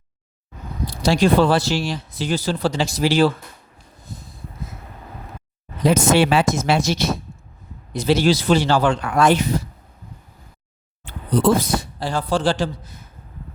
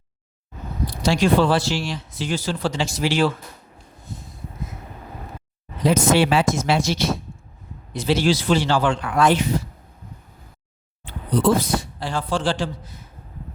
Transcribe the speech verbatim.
Thank you for watching. See you soon for the next video. Let's say math is magic. It's very useful in our life. Oops, I have forgotten